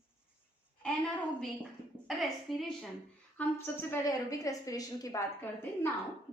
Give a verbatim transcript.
Anaerobic respiration. हम सबसे पहले एरोबिक रेस्पिरेशन की बात करते हैं। नाउ